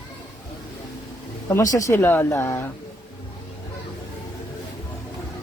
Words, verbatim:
Kamusta si Lola?